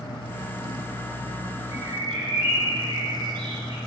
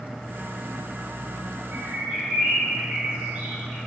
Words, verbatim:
(no speech)